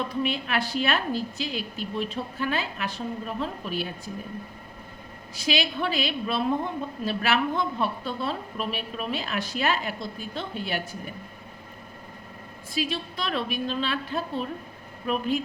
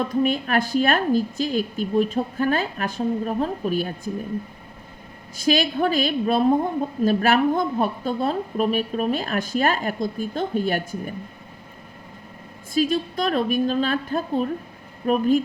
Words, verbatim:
প্রথমে আসিয়া নিচে একটি বৈঠকখানায় আসন গ্রহণ করিয়াছিলেন। সে ঘরে ব্রহ্ম ব্রাহ্ম ভক্তগণ ক্রমে ক্রমে আসিয়া একত্রিত হইয়াছিলেন। শ্রীযুক্ত রবীন্দ্রনাথ ঠাকুর প্রভৃতি